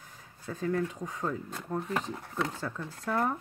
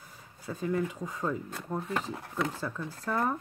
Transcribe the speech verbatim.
Ça fait même trop folle. Donc on fait comme ça, comme ça.